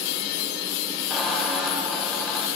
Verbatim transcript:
(no speech)